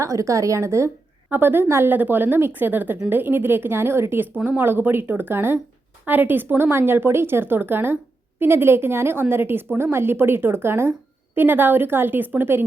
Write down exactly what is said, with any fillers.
ഒരു കറിയാണിത്. അപ്പോൾ അത് നല്ലതുപോലെ ഒന്ന് മിക്സ് ചെയ്തെടുത്തിട്ടുണ്ട്. ഇനി ഇതിലേക്ക് ഞാൻ ഒരു ടീസ്പൂണ് മുളക് പൊടി ഇട്ട് കൊടുക്കുകയാണ്. അര ടീസ്പൂണ് മഞ്ഞൾപ്പൊടി ചേർത്ത് കൊടുക്കുകയാണ്. പിന്നെ ഇതിലേക്ക് ഞാൻ ഒന്നര ടീസ്പൂണ് മല്ലിപ്പൊടി ഇട്ട് കൊടുക്കുകയാണ്. പിന്നെ അതാ ഒരു കാൽ ടീസ്പൂൺ പെരി